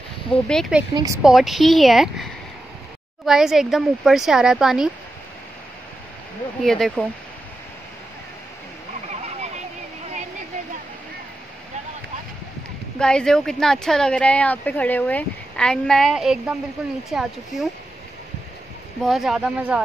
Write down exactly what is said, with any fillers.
वो भी एक पिकनिक स्पॉट ही है। तो गाइस एकदम ऊपर से आ रहा है पानी, ये देखो। गाइस देखो कितना अच्छा लग रहा है यहाँ पे खड़े हुए। एंड मैं एकदम बिल्कुल नीचे आ चुकी हूँ, बहुत ज़्यादा मज़ा आ